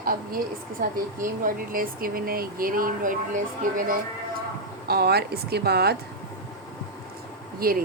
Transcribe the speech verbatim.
अब ये इसके साथ एक ये एम्ब्रॉयडरी लेस गिवन है, ये रही एम्ब्रॉयडरी लेस गिवन है, और इसके बाद ये रही